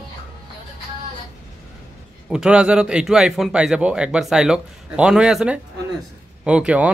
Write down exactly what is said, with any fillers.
ওঠৰ হাজাৰত এইটো আইফোন পাই যাব একবাৰ চাই লওক অন হৈ আছে নে অন আছে ওকে অন